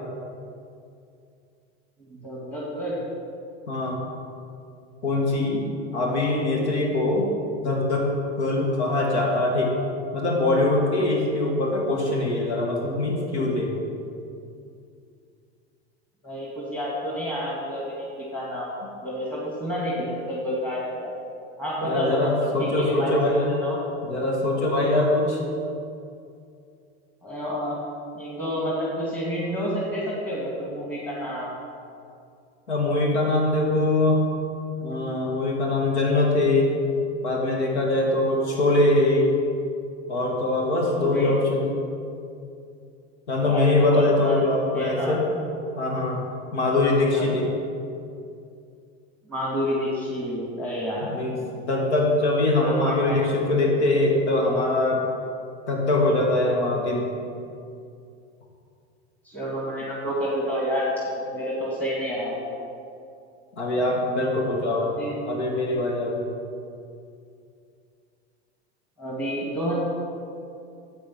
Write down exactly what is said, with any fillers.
हाँ, कौन सी अभिनेत्री को धक धक गर्ल कहा जाता है? मतलब बॉलीवुड के एज के ऊपर का क्वेश्चन है ये, जरा मतलब मीन्स क्यों थे। भाई कुछ याद तो नहीं आया मुझे अभिनेत्री का नाम, मतलब ऐसा कुछ सुना नहीं कि धक धक गर्ल कहा जाता है। आप यार बता दो, जरा मतलब ठीक सोचो है सोचो माइनस भाई, कर देता हूँ। जरा सोचो भाई यार कुछ। अ, एक दो मतलब कुछ हिंट दो सक दे सकते हो क्या, कोई मूवी का नाम? मूवी का नाम देखो, मूवी का नाम जन्नत है। बाद में देखा जाए तो शोले है। और तो और बस दो ही नहीं, ऑप्शन है। या तो मैं ही शायद बता देता हूँ आपको है ना, आंसर। हाँ हाँ, माधुरी हाँ बता दीक्षित है। दो। माधुरी दीक्षित, अरे यार। मीन्स तब तक जब भी हम मतलब माधुरी मैं, दीक्षित को देखते हैं तब हमारा तब तक हो जाता है हमारा दिल। चलो मैं एक दो कर देता हूँ यार, मतलब मेरे तो सही नहीं आया। अभी आप मेरे को पूछो आप। अभी अभी मेरी बारी अभी। अभी दो